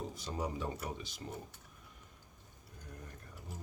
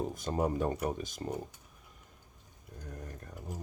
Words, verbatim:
Some of them don't go this smooth.